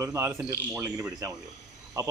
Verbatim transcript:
ഒരു നാല് സെൻറ്റിമീറ്റർ മുകളിൽ ഇങ്ങനെ പിടിച്ചാൽ മതിയോ. അപ്പോൾ